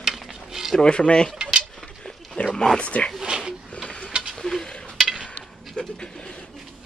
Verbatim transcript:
Get away from me. Little monster.